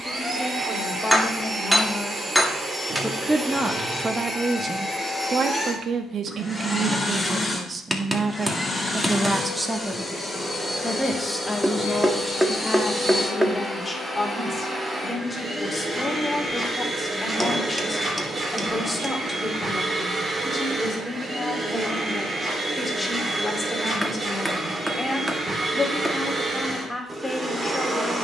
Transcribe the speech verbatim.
but could not, for that reason, quite forgive his incommunicativeness in the matter of the Last Supper. For this I resolved to have revenge on his into still more perplexed and malicious, and would stop to recollect which he was leading on failing his chief resting on his hand, and looking out upon the half-fading shoulder